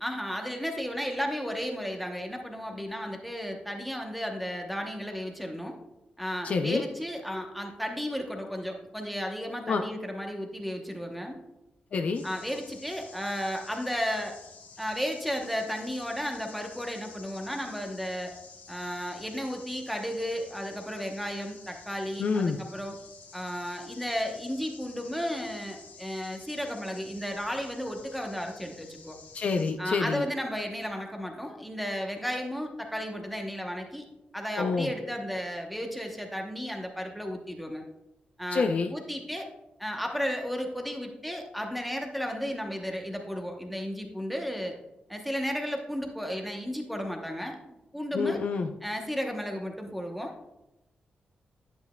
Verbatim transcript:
ஆஹா, அதில என்ன செய்வோம்னா, எல்லாமே ஒரே முறை தாங்க. என்ன பண்ணுவோம் அப்டின்னா வந்துட்டு, தனியா வந்து அந்த தானியங்கள வேவிச்சிரணும். ஆ சரி. வேவிச்சு அ அந்த தண்ணியும் இருக்கணும் கொஞ்சம். கொஞ்சம் அதிகமா ஆ. தண்ணி இருக்கிற மாரி ஊத்தி வேவிச்சுருவேங்க. சரி. ஆ வேவிச்சுட்டு, அ அந்த அ வேவிச்ச அந்த தண்ணியோட, அந்த பருப்போட என்ன பண்ணுவோம்னா, நம்ம இந்த அ எண்ணெய் ஊத்தி, கடுகு, அதுக்கப்புறம் வெங்காயம், தக்காளி, ம். அதுக்கப்புறம் ஆ இந்த இஞ்சி, பூண்டுமு அ சீரக மிளகு இந்த நாளையும் வந்து ஒட்டுக்கா வந்து அரைச்சு எடுத்து வச்சுக்குவோம். சரி, அ அத சரி. வந்து நம்ம எண்ணெயில வணக்க மாட்டோம். இந்த வெங்காயமும், தக்காளியும் மட்டும் தான் எண்ணெயில வணக்கி, அத அப்படியே ஓ! எடுத்து அந்த வேவிச்சு வச்ச தண்ணி அந்த பருப்புல ஊத்திருவோங்க. ஆ சரி. ஊத்திட்டு, அ அப்புறம் ஒரு கொதி விட்டு, அந்த நேரத்தில வந்து நம்ம இத இத போடுவோம். இந்த இஞ்சி, பூண்டு அ சில நேரங்கள்ல பூண்டு போ ஏன்னா இஞ்சி போட மாட்டாங்க. பூண்டுமு, ம், ம். அ சீரக மிளகு மட்டும் போடுவோம்.